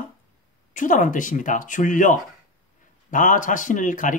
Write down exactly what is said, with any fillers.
주다란 뜻입니다. 줄여. 나 자신을 가리